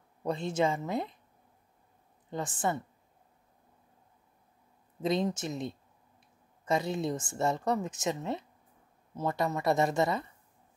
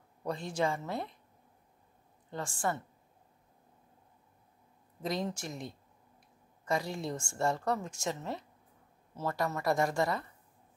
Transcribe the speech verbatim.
वही जार में लहसुन, ग्रीन चिल्ली, करी लीव्स डाल को मिक्सचर में मोटा मोटा दरदरा